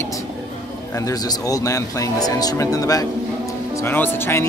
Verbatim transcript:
And there's this old man playing this instrument in the back. So I know it's the Chinese